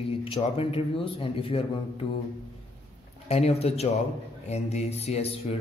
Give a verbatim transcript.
job interviews, and if you are going to any of the job in the C S field